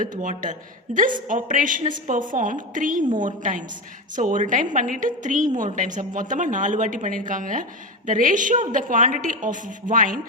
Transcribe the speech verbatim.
with water. This operation is performed three more times. So ஒரு time பண்ணிட்டு three more times. அப்போ மொத்தமாக நாலு வாட்டி பண்ணியிருக்காங்க. The ratio of the quantity of wine